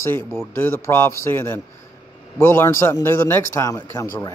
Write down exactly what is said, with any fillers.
See, we'll do the prophecy, and then we'll learn something new the next time it comes around.